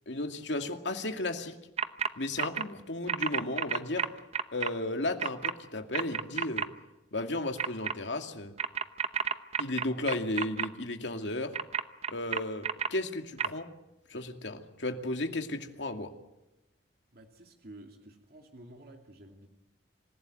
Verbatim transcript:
Une autre situation assez classique, mais c'est un peu pour ton mood du moment, on va dire. Euh, là, tu as un pote qui t'appelle et il te dit euh, bah viens, on va se poser en terrasse. Euh, Il est donc là, il est, il est, il est quinze heures. Euh, qu'est-ce que tu prends sur cette terrasse? Tu vas te poser, qu'est-ce que tu prends à boire? Bah, tu sais, ce que, ce que je prends en ce moment-là, que j'aime